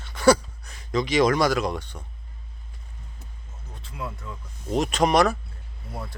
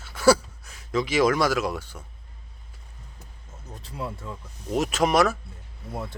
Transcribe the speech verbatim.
여기에 얼마 들어가겠어? 오천만 원 들어갈 것 같아. 오천만 원? 네, 오만 원짜리.